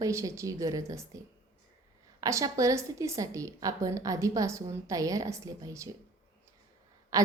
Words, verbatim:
पैशाची गरज असते. अशा परिस्थितीसाठी आपण आधीपासून तयार असले पाहिजे.